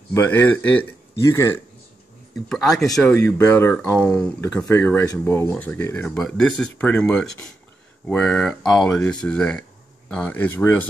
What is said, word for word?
But it it you can I can show you better on the configuration board once I get there. But this is pretty much where all of this is at. Uh, it's real simple.